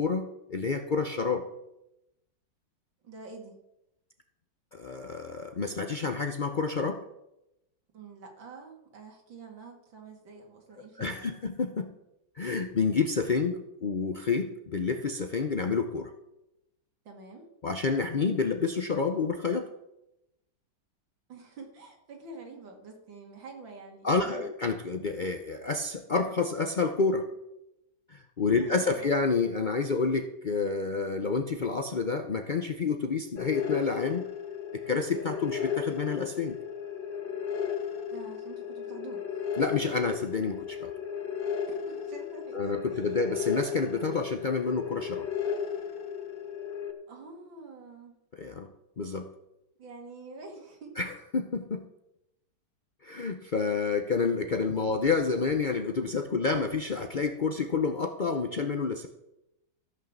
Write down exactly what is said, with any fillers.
كورة اللي هي الكورة الشراب. ده إيه دي؟ آآ ما سمعتيش عن حاجة اسمها كورة شراب؟ إمم، لأ، احكِ لي عنها بتتعمل إزاي أو أصلًا إيه الفكرة؟ بنجيب سفنج وخيط، بنلِف السفنج نعمله كورة، تمام. وعشان نحميه بنلبّسه شراب وبنخيّطه. فكرة غريبة بس يعني حلوة آه يعني لأ، كانت د آآ أس أرخص أسهل كورة. إمم، وللأسف إمم. يعني أنا عايز أقول لِك لو أنتِ في العصر ده ما كانش في أوتوبيس هيئة نقل عام الكراسي بتاعته مش بيتاخد منها الأسفنج. ده عشان أنتم كنتم بتاخدوه. لأ مش أنا صدقيني ما كنتش باخده. أنا كنت باتضايق بس الناس كانت بتاخده عشان تعمل منه كورة شراب. آه. أي آه، بالضبط. يعني فكان ال كان المواضيع زمان يعني الأوتوبيسات كلّها ما فيش هتلاقي الكرسي كلّه مقطّع ومتشال منه الأسف